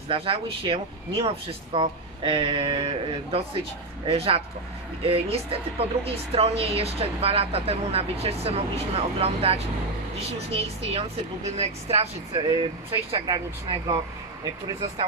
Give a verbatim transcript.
Zdarzały się mimo wszystko dosyć rzadko. Niestety po drugiej stronie jeszcze dwa lata temu na wycieczce mogliśmy oglądać dziś już nieistniejący budynek Straży Przejścia Granicznego, który został